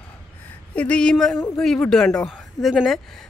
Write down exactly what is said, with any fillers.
ഇത് ഈ ഈ വുഡ് കണ്ടോ, ഇതിങ്ങനെ